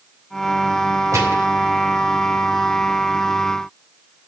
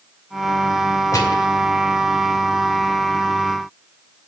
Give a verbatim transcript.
(no speech)